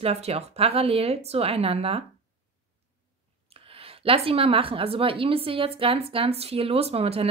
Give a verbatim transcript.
läuft hier auch parallel zueinander. Lass ihn mal machen. Also bei ihm ist hier jetzt ganz, ganz viel los momentan.